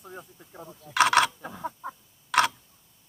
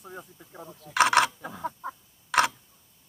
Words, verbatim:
Asi pětkrát ukřičil.